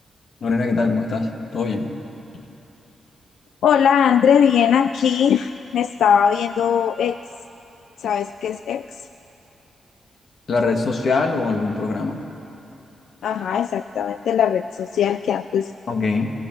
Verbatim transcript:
Lorena, ¿qué tal? ¿Cómo estás? ¿Todo bien? Hola, André, bien aquí. Estaba viendo X. ¿Sabes qué es X? ¿La red social o algún programa? Ajá, exactamente la red social que antes Ok.